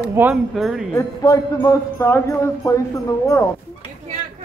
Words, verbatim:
one thirty. It's like the most fabulous place in the world.